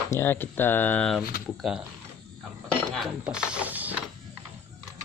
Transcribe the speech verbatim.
Ya, kita buka kampas.